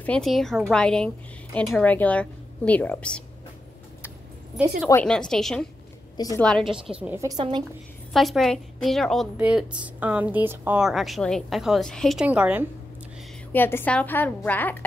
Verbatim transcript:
Fancy, her riding, and her regular lead ropes. This is ointment station. This is ladder just in case we need to fix something. Fly spray. These are old boots. Um, these are actually, I call this Haystring Garden. We have the saddle pad rack.